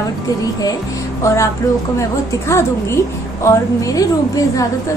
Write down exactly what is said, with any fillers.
सजावट करी है और आप लोगों को मैं वो दिखा दूंगी। और मेरे रूम पे ज्यादातर